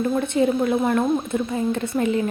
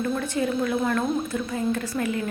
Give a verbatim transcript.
രണ്ടും കൂടെ ചേരുമ്പോഴുള്ള മണവും അതൊരു ഭയങ്കര സ്മെല്ലിന്